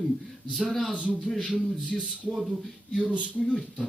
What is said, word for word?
заразу виженуть зі сходу і розкують.